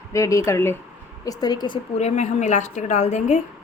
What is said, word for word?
Ready कर ले। इस तरीके से पूरे में हम इलास्टिक डाल देंगे।